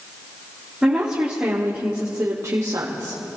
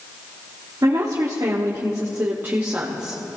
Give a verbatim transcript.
My master's family consisted of two sons.